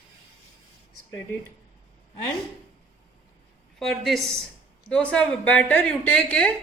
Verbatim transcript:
Spread it. And for this dosa batter, you take a